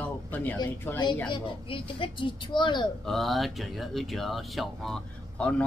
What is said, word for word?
到半年了，出来一样了。这个记错了。呃，这个有叫笑话，好弄。